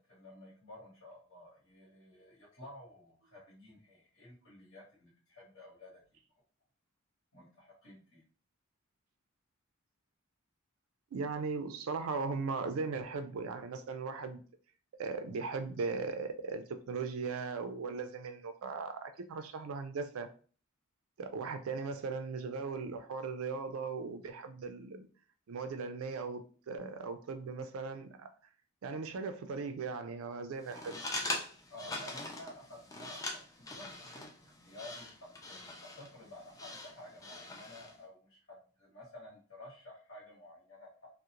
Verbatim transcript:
لكن لمّا يكبروا إن شاء الله ي يطلعوا خريجين إيه؟ إيه الكليات اللي بتحب أولادك يبقوا ملتحقين فيه؟ يعني الصراحة هم زي ما يحبّوا، يعني مثلًا واحد آآ بيحب التكنولوجيا ولازم إنه فأكيد هارشّح له هندسة، ت واحد تاني مثلًا مش غاوي لحوار الرياضة وبيحب ال المواد العلمية أو الط أو طِب مثلًا، يعني مش هاجي في طريقه يعني هو زي ما يحب. آه، يعني أنت أخدتها اختيار مش هت مش هتفرض على حد حاجة معيّنة أو مش هت مثلًا ترشّح حاجة معيّنة لحد.